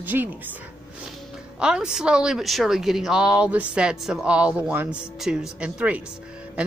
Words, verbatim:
Genies. I'm slowly but surely getting all the sets of all the ones, twos, and threes.